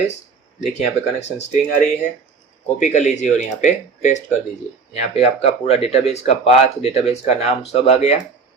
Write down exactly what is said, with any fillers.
देखिए यहाँ पे कनेक्शन स्ट्रिंग आ रही है, कॉपी कर लीजिए और यहाँ पे पेस्ट कर दीजिए। यहाँ पे आपका पूरा डेटाबेस का पाथ, डेटाबेस का नाम सब आ गया।